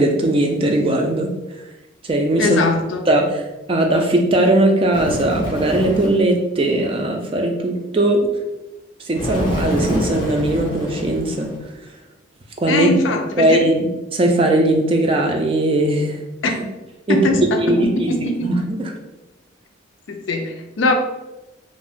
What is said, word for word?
detto niente a riguardo. Cioè, io mi sono Esatto. trovata ad affittare una casa, a pagare le bollette, a fare tutto senza una base, senza una minima conoscenza. Quando Eh, infatti, perché... poi sai fare gli integrali e i disegni di fisica. Sì, sì. No,